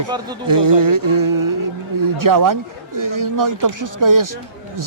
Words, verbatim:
bardzo długo działań. No i to wszystko jest